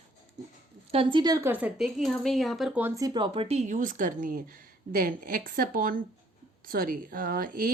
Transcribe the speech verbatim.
Consider कर सकते हैं कि हमें यहाँ पर कौन सी प्रॉपर्टी यूज़ करनी है। देन एक्स अपॉन सॉरी ए